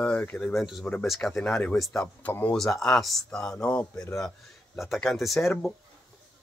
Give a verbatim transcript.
che la Juventus vorrebbe scatenare questa famosa asta, no, per l'attaccante serbo.